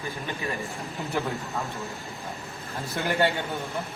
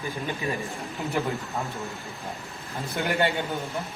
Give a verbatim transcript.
नक्की झाले तुमच्या बरोबर आमच्या बरोबर आणि सगळे काय करतात आता